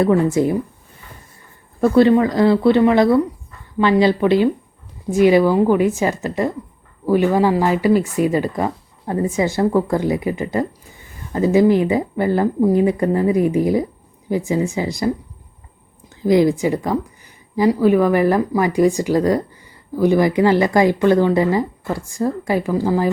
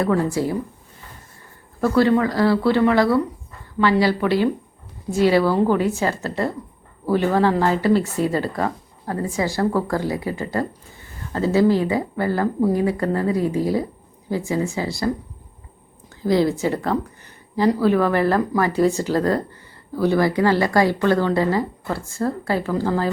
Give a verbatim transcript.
ഗുണം ചെയ്യും. ഇപ്പോൾ കുരുമുളക് കുരുമുളകും മഞ്ഞൾപ്പൊടിയും ജീരകവും കൂടി ചേർത്തിട്ട് ഉലുവ നന്നായിട്ട് മിക്സ് ചെയ്തെടുക്കുക. അതിനുശേഷം കുക്കറിലേക്ക് ഇട്ടിട്ട് അതിൻ്റെ മീതെ വെള്ളം മുങ്ങി നിൽക്കുന്ന രീതിയിൽ വെച്ചതിന് ശേഷം വേവിച്ചെടുക്കാം. ഞാൻ ഉലുവ വെള്ളം മാറ്റി വെച്ചിട്ടുള്ളത് ഉലുവയ്ക്ക് നല്ല കയ്പുള്ളത് കൊണ്ട് തന്നെ കുറച്ച് കയ്പും നന്നായി